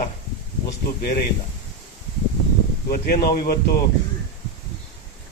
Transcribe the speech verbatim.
ವಸ್ತು ಬೇರೆ ಇಲ್ಲ. ಇವತ್ತೇನು ನಾವು ಇವತ್ತು